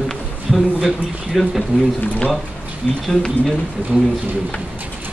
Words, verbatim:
천구백구십칠 년 대통령 선거와 이천이 년 대통령 선거였습니다.